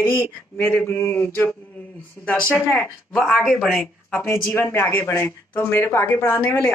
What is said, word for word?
मेरी मेरे जो दर्शक हैं वो आगे बढ़ें, अपने जीवन में आगे बढ़ें। तो मेरे को आगे बढ़ाने वाले